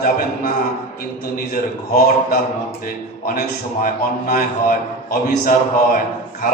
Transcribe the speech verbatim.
যাবেন না, কিন্তু নিজের ঘরটার মধ্যে অনেক সময় অন্যায় হয়, অবিচার হয়,